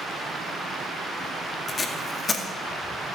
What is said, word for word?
(no speech)